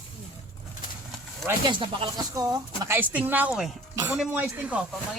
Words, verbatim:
Alright guys, napakalakas ko. Naka-sting na ako eh. Kunin mo nga sting ko.